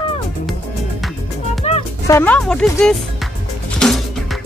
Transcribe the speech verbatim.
Sama, what is this?